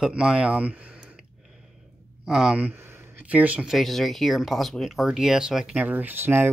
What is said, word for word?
put my um um Fearsome Faces right here and possibly R D S so I can never snag